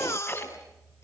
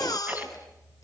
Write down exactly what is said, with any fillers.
(no speech)